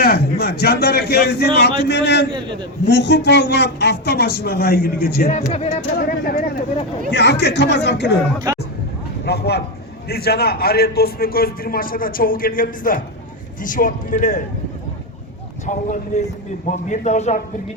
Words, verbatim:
Candara kerizin atımenen muhu palvan hafta başına gaygını geçirdi. Ya akke kamaz akke öyle. Rahman, biz cana Ariyet Dostum Köz bir maçta çoğu gelgenimizde. Dişi attım böyle. Çağlar minezim bir ben de acayip bir